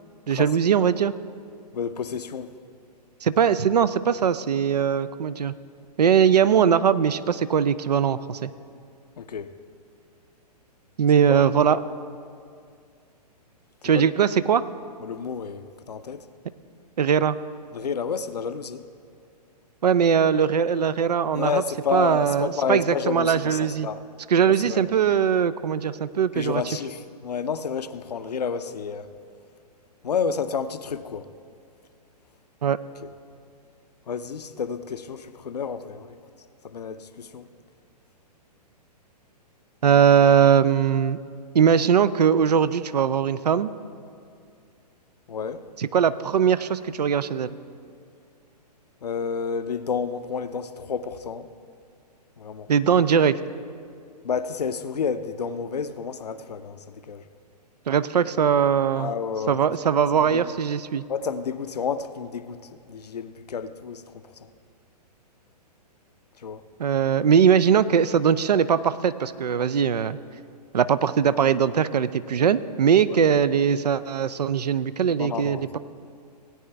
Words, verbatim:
De jalousie, on va dire. Bah, possession. C'est pas, c'est non, c'est pas ça. C'est euh, comment dire. Il y a il y a un mot en arabe, mais je sais pas c'est quoi l'équivalent en français. Ok. Mais euh, voilà. Tu veux dire quoi? C'est quoi? Le mot ouais, que t'as en tête? Rira. Rira, ouais, c'est de la jalousie. Ouais, mais euh, le, ri- la rira en Ouais, arabe, c'est c'est pas, c'est pas, pas c'est pas pareil, c'est pas exactement la jalousie, mais c'est jalousie. ça. Parce que Ouais, c'est jalousie, c'est un peu, euh, comment dire, c'est un peu péjoratif. péjoratif. Ouais, non, c'est vrai, je comprends. Le rira, ouais, c'est. euh, Ouais, ouais, ça te fait un petit truc, quoi. Ouais. Ok. Vas-y, si t'as d'autres questions, je suis preneur en vrai. Ouais, écoute, ça mène à la discussion. Euh, imaginons qu'aujourd'hui, tu vas avoir une femme. Ouais. C'est quoi la première chose que tu regardes chez elle? Euh, les dents, pour moi, les dents, c'est trop important. Vraiment. Les dents directes. Bah, tu sais, si elle sourit, elle a des dents mauvaises, pour moi, c'est un red flag, hein, ça dégage. Red flag, ça, Ah ouais, ça ouais, va, ça va ça me voir ailleurs dégoûte. si j'y suis. Ouais, ça me dégoûte, c'est vraiment un truc qui me dégoûte. L'hygiène buccale et tout, c'est trop important. Tu vois. Euh, mais imaginons que sa dentition n'est pas parfaite parce que, vas-y, euh, elle n'a pas porté d'appareil dentaire quand elle était plus jeune, mais Ouais. qu'elle est, sa, son hygiène buccale, elle Non, est, non, elle non. est pas.